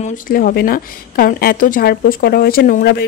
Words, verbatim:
মুছলে হবে না, কারণ এত ঝাড়পোছ করা হয়েছে, নোংরা